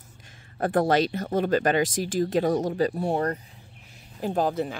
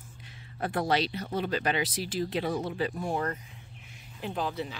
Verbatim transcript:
of the light a little bit better, so you do get a little bit more involved in that.